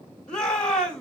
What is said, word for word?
No!